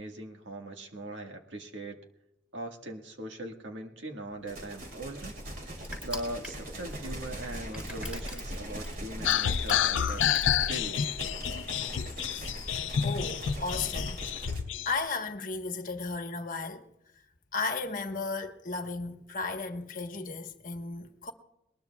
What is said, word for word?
Amazing how much more I appreciate Austen's social commentary now that I am older. The subtle humor and observations about human nature are just brilliant. Oh, Austen. I haven't revisited her in a while. I remember loving Pride and Prejudice in college.